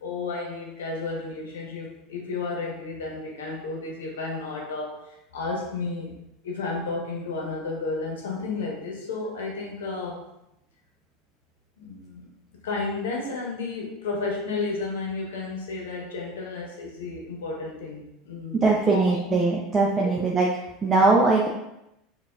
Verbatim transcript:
oh, I need casual relationship. If you are agree, then we can do this. If I'm not, uh, ask me if I'm talking to another girl and something like this. So I think uh, kindness and the professionalism, and you can say that gentleness is the important thing mm, for me. Definitely, definitely. Like now, like